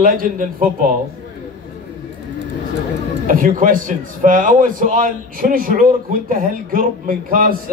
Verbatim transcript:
Legend in football. A few questions. فأول سؤال، شنو شعورك وانت هالقرب من كاس